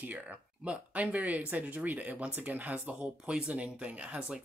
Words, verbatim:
here. But I'm very excited to read it. It once again has the whole poisoning thing. It has like